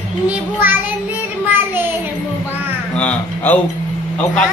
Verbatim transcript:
नींबू वाले निर्मले मुबा हां औ औ